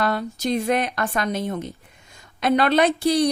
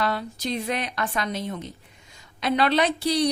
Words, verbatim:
चीज़ें आसान नहीं होगी। एंड नॉट लाइक कि